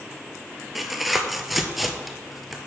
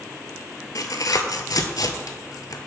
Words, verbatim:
(no speech)